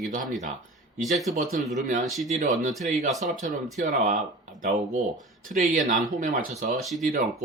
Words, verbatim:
기도 합니다. 이젝트 버튼을 누르면 씨디를 얻는 트레이가 서랍처럼 튀어나오고 트레이에 난 홈에 맞춰서 씨디를 얹고